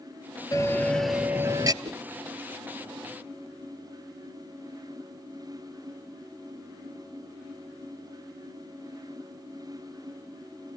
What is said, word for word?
(no speech)